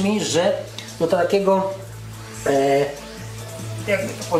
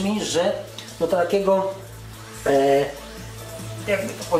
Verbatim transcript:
mi, że do takiego, e, jakby to powiedzieć,